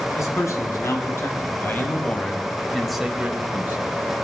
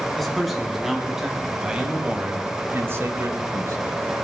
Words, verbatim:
This person is now protected by an warrant and safe here at the consulate.